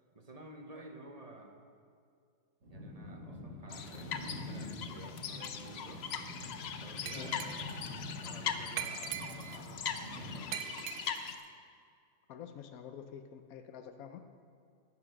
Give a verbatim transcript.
بس انا من رايي اللي هو يعني انا اصلا في خلاص ماشي، انا برضه في كم حاجه كده عايز افهمها.